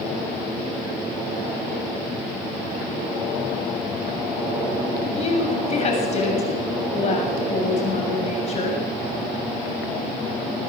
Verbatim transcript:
You guessed it, laughed old Mother Nature.